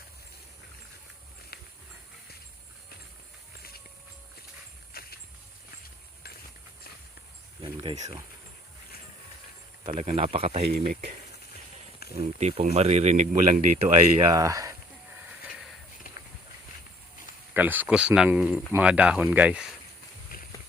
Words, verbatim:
Yan guys, oh. Talagang napakatahimik. Yung tipong maririnig mo lang dito ay uh, kaluskos ng mga dahon guys.